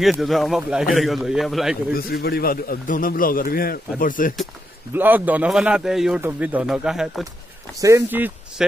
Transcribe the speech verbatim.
ये तो हम अप्लाई करेंगे तो ये अप्लाई करेंगे। दूसरी बड़ी बात, अब दोनों ब्लॉगर भी हैं, ऊपर से ब्लॉग दोनों बनाते हैं, यूट्यूब भी दोनों का है, तो सेम चीज